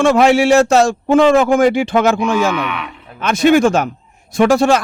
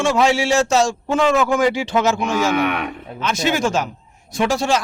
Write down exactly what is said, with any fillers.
কোনো ভাই নিলে কোনো রকম এটি ঠগার কোনো ইয়া নাই আর সীমিত দাম ছোট ছোট